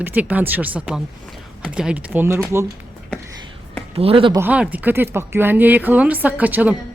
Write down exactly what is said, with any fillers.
Bir tek ben dışarı saklandım. Hadi gel gidip onları bulalım. Bu arada Bahar dikkat et bak, güvenliğe yakalanırsak kaçalım.